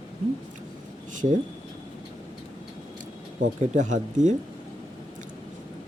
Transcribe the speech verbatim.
সে পকেটে হাত দিয়ে